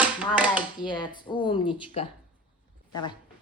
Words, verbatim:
Молодец, умничка. Давай.